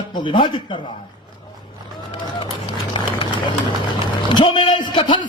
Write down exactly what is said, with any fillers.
को विभाजित कर रहा है। जो मेरे इस कथन